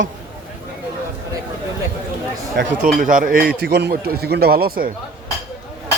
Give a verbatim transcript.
একশো চল্লিশ। আর এই চিকন চিকনটা ভালো আছে?